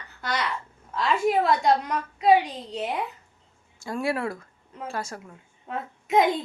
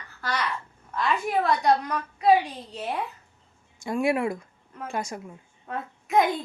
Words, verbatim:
ಆಶೀರ್ವಾದ ಮಕ್ಕಳಿಗೆ ಹಂಗೆ ನೋಡು ಕ್ಲಾಸಾಗ ನೋಡು ಮಕ್ಕಳಿಗೆ